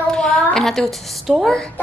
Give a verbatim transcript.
And I have to go to the store.